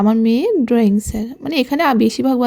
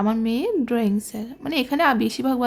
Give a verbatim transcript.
আমার মেয়ে drawing sir, মানে এখানে বেশিরভাগ